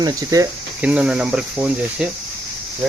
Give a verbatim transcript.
నచ్చితే కింద ఉన్న నెంబర్కి ఫోన్ చేసి